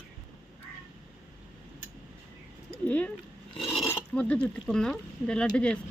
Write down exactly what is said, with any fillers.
ముద్ద చుట్టుకుందాం, ఇది లడ్డు చేసుకుందాం.